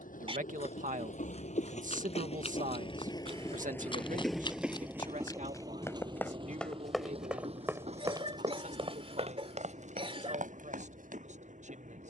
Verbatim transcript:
irregular pile of considerable size, presenting a rich and picturesque outline of its innumerable gable ends, its artistical fires, its tall crest of rusted chimneys.